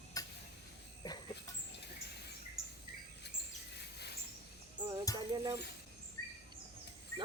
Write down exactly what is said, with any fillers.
Kanya lang